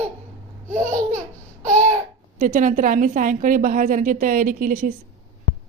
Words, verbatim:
त्याच्यानंतर आम्ही सायंकाळी बाहेर जाण्याची तयारी केली. अशी